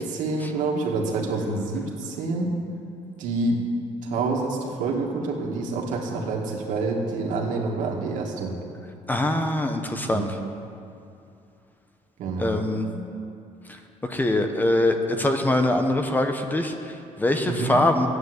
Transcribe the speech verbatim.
glaube ich, oder zweitausendsiebzehn die tausendste Folge geguckt habe und die ist auch Taxi nach Leipzig, weil die in Anlehnung war an die erste. Ah, interessant. Genau. Ähm, okay, äh, jetzt habe ich mal eine andere Frage für dich. Welche Farben